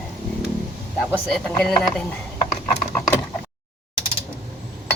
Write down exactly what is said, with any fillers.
Tapos eh, tanggal na natin.